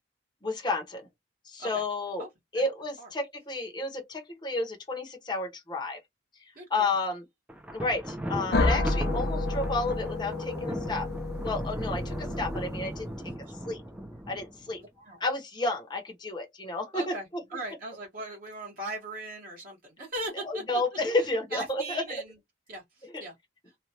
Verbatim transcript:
Wisconsin. Okay. So, Oh, good. it was Far. technically it was a technically, it was a twenty-six hour drive. Good God. Um right, um, and I actually almost drove all of it without taking a stop. Well, oh, no, I took a stop, but I mean, I didn't take a sleep. I didn't sleep. Wow. I was young, I could do it, you know? Okay, alright, I was like, "What, we were on Vivarin or something." No, no, no. Caffeine and yeah, yeah.